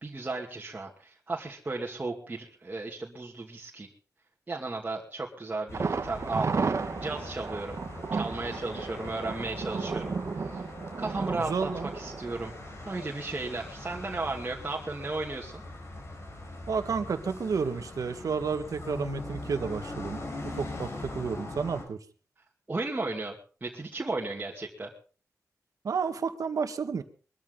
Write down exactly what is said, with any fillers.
bir güzel ki şu an. Hafif böyle soğuk bir e, işte buzlu viski. Yanına da çok güzel bir gitar aldım. Caz çalıyorum. Çalmaya çalışıyorum, öğrenmeye çalışıyorum. Kafamı rahatlatmak istiyorum. Öyle bir şeyler. Sende ne var ne yok? Ne yapıyorsun? Ne oynuyorsun? Aa kanka takılıyorum işte. Şu aralar bir tekrardan Metin ikiye de başladım. Ufak ufak takılıyorum. Sen ne yapıyorsun? Oyun mu oynuyorsun? Metin iki mi oynuyorsun gerçekten? Ha ufaktan başladım.